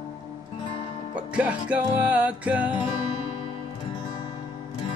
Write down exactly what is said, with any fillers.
Apakah kau akan